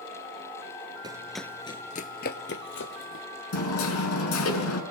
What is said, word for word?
(no speech)